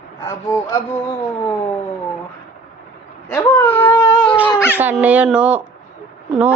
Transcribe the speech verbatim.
అబ్బో అబ్బో అన్నయ్య నో నో